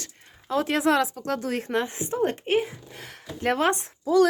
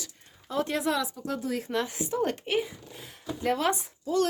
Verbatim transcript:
А от я зараз покладу їх на столик і для вас полежу.